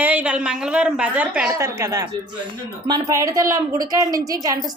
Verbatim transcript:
ఇవాళ మంగళవారం బజార్ పెడతారు కదా, మన పైడితల్లి గుడికాడ నుంచి గంట